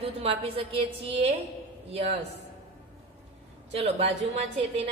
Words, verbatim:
દૂધ માપી શકીએ છીએ? યસ. ચલો બાજુમાં છે તેના